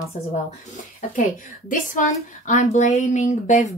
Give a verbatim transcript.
as well. Okay, this one I'm blaming Bev